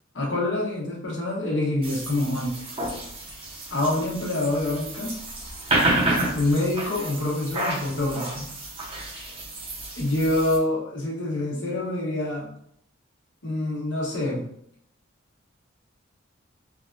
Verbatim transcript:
¿A cuál de las siguientes personas elegirías como amante? ¿A un empleado de banca, un médico, un profesor o un fotógrafo? Yo, si te soy sincero, me diría, mm, no sé,